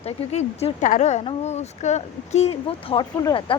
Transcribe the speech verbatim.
क्योंकि जो टैरो है ना वो उसका कि वो थॉटफुल रहता है